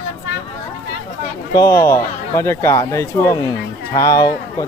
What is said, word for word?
ก็บรรยากาศในช่วงเช้าก็